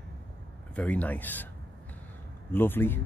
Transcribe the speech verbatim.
Very nice. Lovely